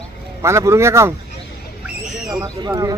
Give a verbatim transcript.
Mana burungnya, Kang?